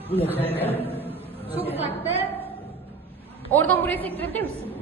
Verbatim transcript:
Çok uzakta. Oradan buraya sektirebilir misin?